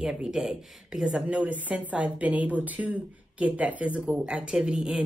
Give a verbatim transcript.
every day, because I've noticed since I've been able to get that physical activity in,